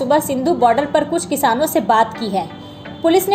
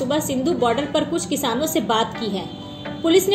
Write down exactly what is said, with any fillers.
सुबह सिंधु बॉर्डर पर कुछ किसानों से बात की है। पुलिस ने